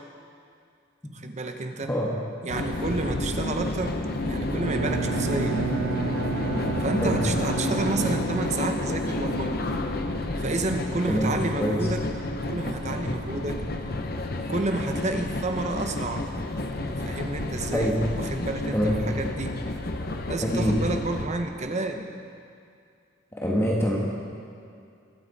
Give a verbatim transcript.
واخد بالك انت؟ اه. يعني كل ما تشتغل اكتر، يعني كل ما يبقى لك شخصيه. فانت هتشت- هتشتغل مثلا ثماني ساعات تذاكر برمجه، فاذا كل ما تعلي مجهودك، كل ما هتعلي مجهودك كل ما هتلاقي الثمره اسرع. فاهمني انت ازاي؟ ايوه. واخد بالك انت من تمام. الحاجات دي؟ لازم تاخد اكيد. بالك برضو معايا من الكلام. مية. تمام.